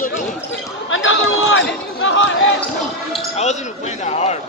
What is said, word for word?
I got one! I wasn't playing that hard.